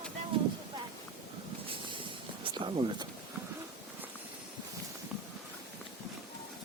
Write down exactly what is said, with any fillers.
Było super. Ставили там.